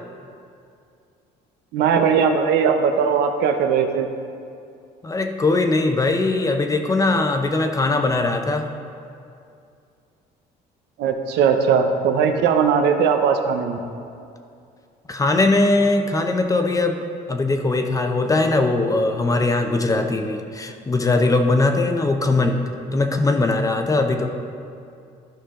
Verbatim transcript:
मैं बढ़िया भाई। आप बताओ, आप क्या कर रहे थे? अरे कोई नहीं भाई, अभी देखो ना। अभी तो मैं खाना बना रहा था। अच्छा अच्छा, तो भाई क्या बना रहे थे आप आज खाने में? खाने में खाने में तो अभी अब अभी देखो, एक हाल होता है ना वो, अ, हमारे यहाँ गुजराती में गुजराती लोग बनाते हैं ना वो खमन। तो मैं खमन बना रहा था अभी तो।